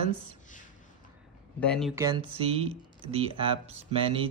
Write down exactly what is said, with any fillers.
then you can see the apps manager.